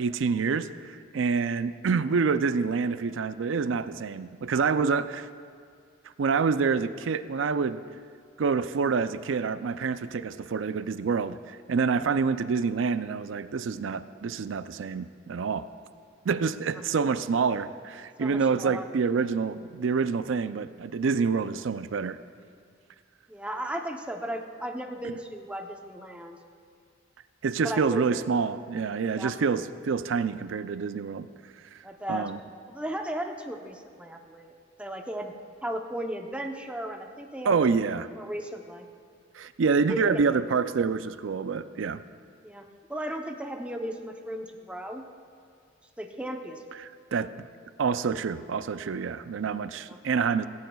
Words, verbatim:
eighteen years, and we would go to Disneyland a few times, but it is not the same because I was a when I was there as a kid. When I would go to Florida as a kid, our, my parents would take us to Florida to go to Disney World, and then I finally went to Disneyland, and I was like, this is not this is not the same at all. There's, it's so much smaller, so even much though it's smaller. like the original the original thing, but the Disney World is so much better. Yeah, I think so, but I've I've never been to uh, Disneyland. It just feels really small. Yeah, yeah, yeah, it just feels feels tiny compared to Disney World. I bet. Um, well, they had they added to it recently, I believe. They like they had California Adventure, and I think they oh yeah more recently. Yeah, they do have the other parks there, which is cool, but yeah. Yeah. Well, I don't think they have nearly as much room to grow, so they can't be as. That also true. Also true. Yeah, they're not much. Anaheim is